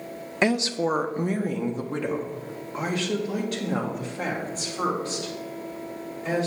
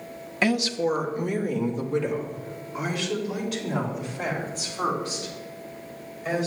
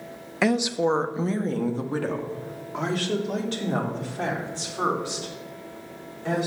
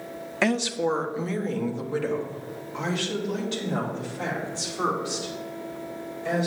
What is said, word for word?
As for marrying the widow, I should like to know the facts first. As